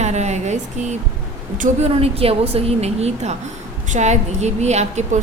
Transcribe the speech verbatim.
आ रहा है गाइस कि जो भी उन्होंने किया वो सही नहीं था। शायद ये भी आपके